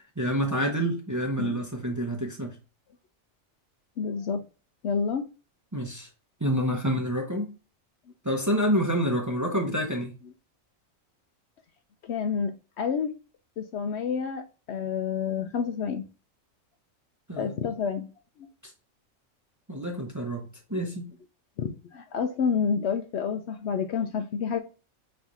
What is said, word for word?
يا اما تعادل يا اما للاسف انت اللي هتكسب. بالظبط. يلا. ماشي يلا انا هخمن الرقم. طب استنى قبل ما اخمن الرقم، الرقم بتاعي كان ايه؟ كان ألف تسعمية خمسة وسبعين. آه. ستة وسبعين. والله كنت قربت. ماشي. اصلا انت قلت في الاول صح، بعد كده مش عارفه في حاجه